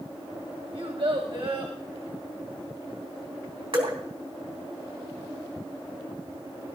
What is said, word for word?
You know, girl.